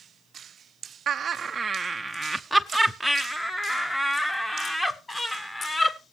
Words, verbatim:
(no speech)